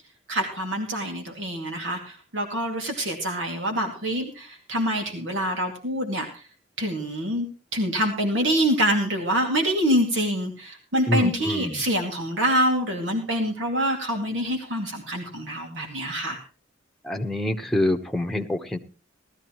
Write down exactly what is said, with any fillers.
ขาดความมั่นใจในตัวเองอะนะคะ แล้วก็รู้สึกเสียใจว่าแบบ เฮ้ย ทำไมถึงเวลาเราพูดเนี่ย ถึง ถึงทำเป็นไม่ได้ยินกัน หรือว่าไม่ได้ยินจริง ๆ มันอืเป็นที่ม ๆ เสียงของเรา หรือมันเป็นเพราะว่าเขาไม่ได้ให้ความสำคัญของเรา แบบเนี้ยค่ะ อันนี้คือผมเห็นอกเห็น